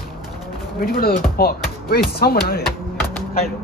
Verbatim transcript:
Where'd you go to the park? Wait, someone on it. Kind of.